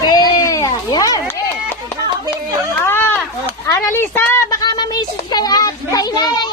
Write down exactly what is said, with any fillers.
Yan. Ah, Annalisa, baka ma-message kay Ate.